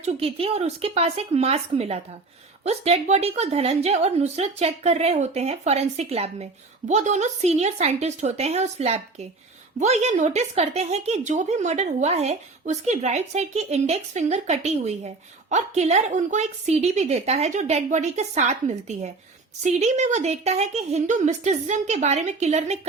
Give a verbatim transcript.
चुकी थी और उसके पास एक मास्क मिला था। उस डेड बॉडी को धनंजय और नुसरत चेक कर रहे होते हैं फॉरेंसिक लैब में। वो दोनों सीनियर साइंटिस्ट होते हैं उस लैब के। वो ये नोटिस करते हैं कि जो भी मर्डर हुआ है उसकी राइट साइड की इंडेक्स फिंगर कटी हुई है और किलर उनको एक सीडी भी देता है जो डेड बॉडी के साथ मिलती है। सीडी में वो देखता है कि हिंदू मिस्टिसिज्म के बारे में किलर ने